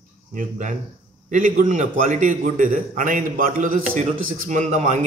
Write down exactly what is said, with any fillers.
New brand. Really good, quality good. And in the bottle of zero to six months,